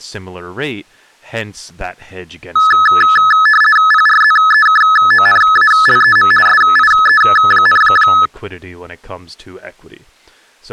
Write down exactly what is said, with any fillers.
similar rate, hence that hedge against inflation. And last but certainly not least, I definitely want to touch on liquidity when it comes to equity.